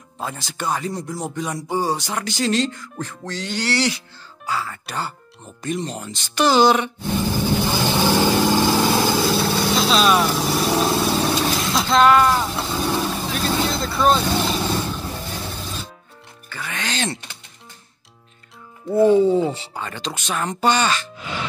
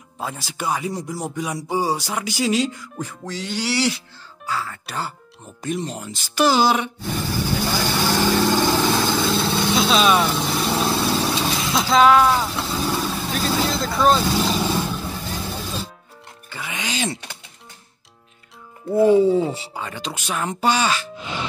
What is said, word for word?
Banyak sekali mobil-mobilan besar di sini. Wih, wih, ada mobil monster. Haha, haha, you can hear the crunch. Keren. Wow, ada truk sampah.